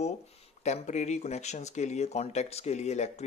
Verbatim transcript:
temporary connections के लिए, contacts के लिए, इलेक्ट्रिक